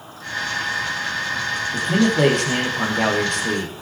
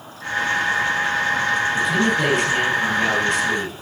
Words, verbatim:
The King of Lakes Nanapong Gallery Suite